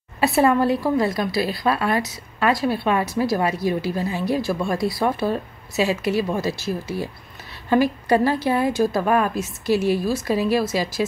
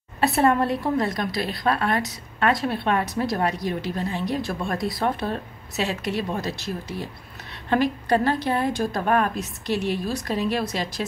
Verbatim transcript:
अस्सलामुअलैकुम, welcome to इख्वा arts. आज हम इख्वा आर्ट्स में जवार की रोटी बनाएंगे जो बहुत ही सॉफ्ट और सेहत के लिए बहुत अच्छी होती है। हमें करना क्या है, जो तवा आप इसके लिए यूज़ करेंगे उसे अच्छे